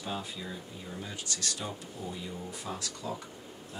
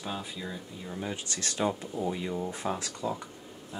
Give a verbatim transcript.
off your, your emergency stop or your fast clock.